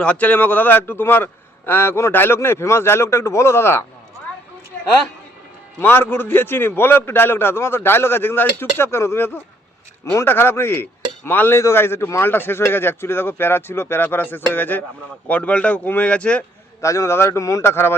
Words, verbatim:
হাত চালিয়ে মাগো দাদা, একটু তোমার কোনো ডায়লগ নেই? ফেমাস ডায়লগটা একটু বলো দাদা। হ্যাঁ, মার গুড় দিয়ে চিনি, বলো একটু ডায়লগটা। তোমার তো ডায়লগ আছে কিন্তু আজ চুপচাপ কেন তুমি? এত মনটা খারাপ নাকি? মাল নেই তো গাইছে, একটু মালটা শেষ হয়ে গেছে অ্যাকচুয়ালি। দেখো প্যারা ছিল, প্যারা প্যারা শেষ হয়ে গেছে, কটবেলটাও কমে গেছে, তার জন্য দাদার একটু মনটা খারাপ আছে।